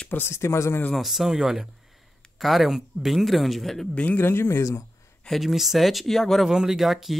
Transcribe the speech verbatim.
para vocês terem mais ou menos noção. E olha, cara, é um bem grande, velho, bem grande mesmo. Redmi sete, e agora vamos ligar aqui